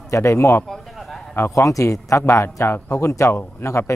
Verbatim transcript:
จะได้มอบของที่ตักบาตรจากพระคุณเจ้านะครับไป